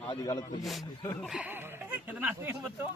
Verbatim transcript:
ஆதி காலத்துல